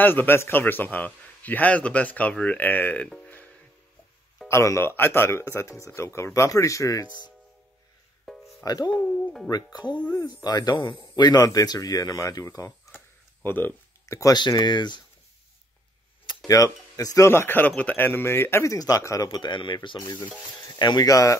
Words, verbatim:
has the best cover somehow. She has the best cover, and I don't know. I thought it was, I think it's a dope cover, but I'm pretty sure it's. I don't recall this. I don't. Wait, no, the interview. Yeah, never mind. I do recall. Hold up. The question is. Yep, it's still not caught up with the anime. Everything's not caught up with the anime for some reason. And we got